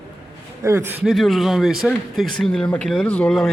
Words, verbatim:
Evet, ne diyoruz o zaman Veysel? Tek silindirli makineleri zorlamayın.